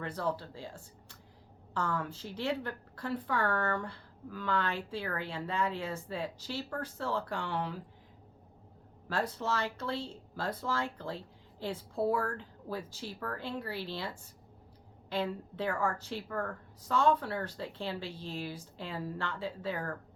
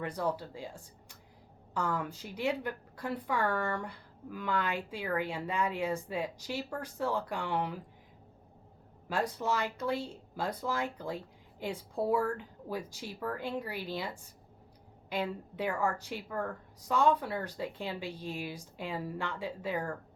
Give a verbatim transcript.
result of this. Um, she did confirm my theory, and that is that cheaper silicone most likely, most likely is poured with cheaper ingredients, and there are cheaper softeners that can be used, and not that they're